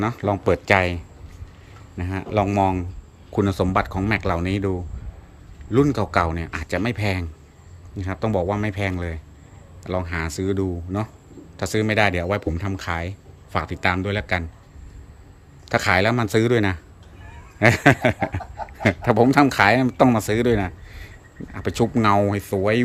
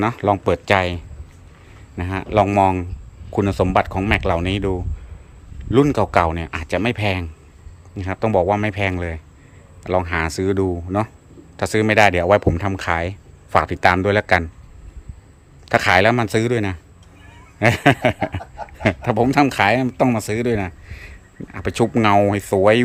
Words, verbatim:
เนาะลองเปิดใจนะฮะลองมองคุณสมบัติของแม็กเหล่านี้ดูรุ่นเก่าๆเนี่ยอาจจะไม่แพงนะครับต้องบอกว่าไม่แพงเลยลองหาซื้อดูเนาะถ้าซื้อไม่ได้เดี๋ยวเอาไว้ผมทำขายฝากติดตามด้วยแล้วกันถ้าขายแล้วมันซื้อด้วยนะ ถ้าผมทำขายต้องมาซื้อด้วยนะเอาไปชุบเงาให้สวย